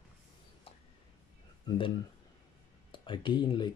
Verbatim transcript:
And then again, like